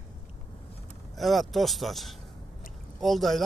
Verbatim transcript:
Evet dostlar, Oldayla